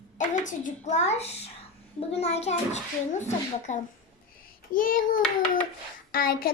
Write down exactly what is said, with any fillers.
Evet çocuklar. Bugün erken çıkıyorsunuz. Hadi bakalım. Yuhuu. Arkadaşlar.